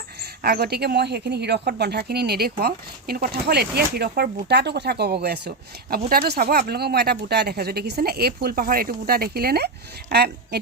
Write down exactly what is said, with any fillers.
গতিকে মই সেইখিনি হিৰখত বন্ধাখিনি নেদেখুৱাওঁ কিন্তু কথা হ'ল এতিয়া হিৰখৰ বুটাটো কথা ক'ব গৈ আছোঁ বুটাটো চাব আপোনালোকক মই এটা বুটা দেখাইছোঁ দেখিছেনে এই ফুলপাহৰ এইটো বুটা দেখিলেনে